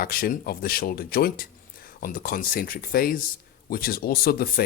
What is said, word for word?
action of the shoulder joint on the concentric phase, which is also the phase